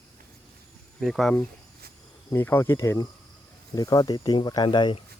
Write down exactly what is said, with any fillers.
มีความมีข้อคิดเห็นหรือข้อติติงประการใด